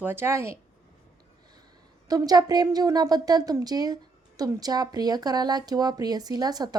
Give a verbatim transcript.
महत्त्वाचे आहे. तुमच्या प्रेम जीवनाबद्दल तुमची तुमच्या प्रियकराला किंवा प्रियसीला सतत